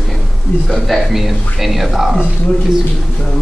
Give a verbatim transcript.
Contact me any about